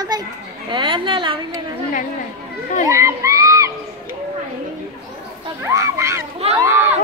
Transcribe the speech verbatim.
Eh, la vi lên này.